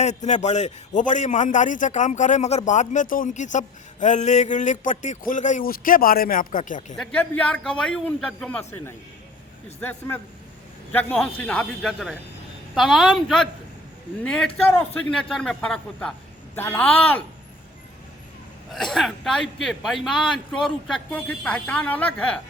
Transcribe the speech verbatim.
इतने बड़े, वो बड़ी ईमानदारी से काम करे, मगर बाद में तो उनकी सब लेग लेग पट्टी खुल गई। उसके बारे में आपका क्या कहना? देखिए, वी आर गवाही उन जजों में से नहीं। इस देश में जगमोहन सिन्हा भी जज रहे। तमाम जज नेचर और सिग्नेचर में फर्क होता। दलाल टाइप के बेईमान चोर उचक्कों की पहचान अलग है।